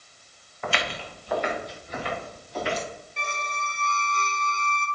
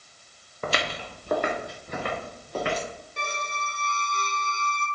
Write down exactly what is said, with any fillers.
(no speech)